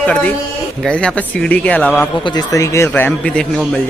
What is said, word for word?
कर दी गाइस। यहाँ पे सीढ़ी के अलावा आपको कुछ इस तरीके के रैंप भी देखने को मिल